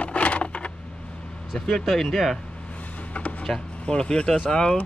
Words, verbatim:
The filter in there. Pull the filters out.